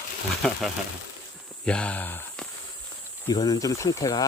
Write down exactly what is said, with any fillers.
야, 이거는 좀 상태가